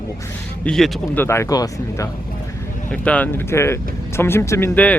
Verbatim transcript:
뭐 이게 조금 더 나을 것 같습니다. 일단 이렇게 점심쯤인데